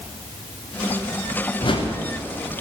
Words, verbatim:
(no speech)